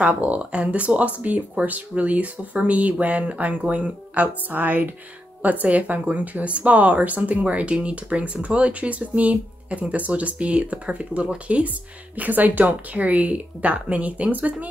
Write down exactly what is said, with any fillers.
travel. And this will also be, of course, really useful for me when I'm going outside. Let's say if I'm going to a spa or something where I do need to bring some toiletries with me. I think this will just be the perfect little case because I don't carry that many things with me.